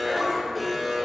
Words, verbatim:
(no speech)